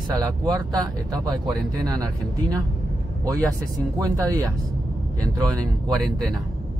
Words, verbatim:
A la cuarta etapa de cuarentena en Argentina. Hoy hace cincuenta días que entró en cuarentena.